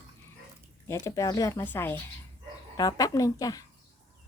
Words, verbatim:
เดี๋ยวจะไปเอาเลือดมาใส่รอแป๊บนึงจ้ะ